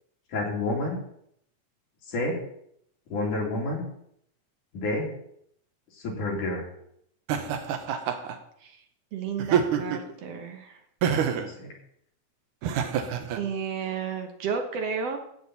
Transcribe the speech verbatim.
Catwoman. C. Wonder Woman. D. Supergirl. Linda Carter. Sí. Eh, yo creo